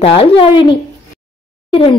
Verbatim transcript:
Yazhini.